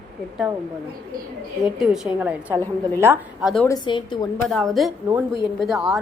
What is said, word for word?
எட்டா ஒன்பது எட்டு விஷயங்கள் ஆயிடுச்சு. அல்ஹம்துலில்லாஹ். அதோடு சேர்த்து ஒன்பதாவது நோன்பு என்பது ஆறு